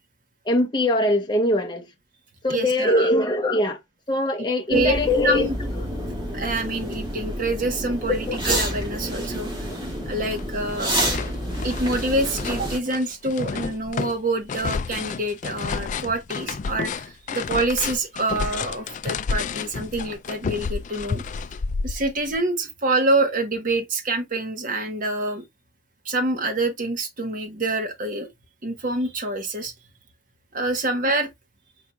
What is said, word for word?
M P or else anyone else. So Yes, they, uh, yeah. So uh, it creates indirectly, some, I mean, it encourages some political awareness also. Like, uh, it motivates citizens to know about the candidate or parties or the policies uh, of that party, something like that. We'll get to know. Citizens follow uh, debates, campaigns, and uh, some other things to make their uh, informed choices. Uh, somewhere